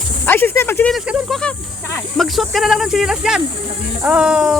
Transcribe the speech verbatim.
Ay, sister, magsilinas ka doon. Kuha ka. Magsuot ka na lang ng silinas dyan. Oh.